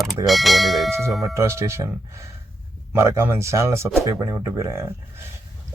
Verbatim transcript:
வரதுக்காக போக வேண்டியதாகிடுச்சு. So metro station மறக்காமல் இந்த சேனலை சப்ஸ்கிரைப் பண்ணி விட்டு போயிடுங்க.